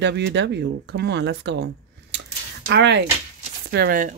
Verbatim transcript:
W W. Come on, let's go. All right, Spirit.